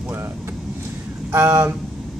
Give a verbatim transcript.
work. Um,